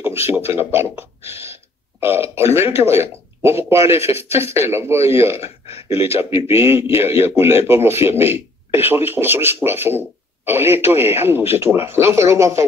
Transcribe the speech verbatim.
kom singo fenga paroka. O le mele ke vai ako. Wa mo kwa le fe fe la mo ia ele cha pipi ia ia kule pa mo fia me. E solis kula solis kula fo. O le to e halu se tula. Não foi uma